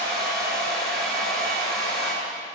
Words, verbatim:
(no speech)